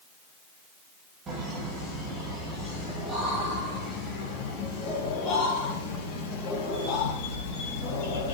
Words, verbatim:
(no speech)